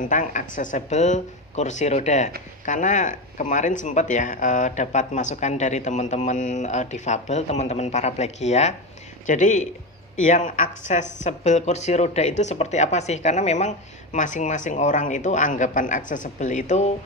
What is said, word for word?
tentang accessible kursi roda, karena kemarin sempat ya uh, dapat masukan dari teman-teman uh, difabel, teman-teman paraplegia. Jadi yang accessible kursi roda itu seperti apa sih? Karena memang masing-masing orang itu anggapan accessible itu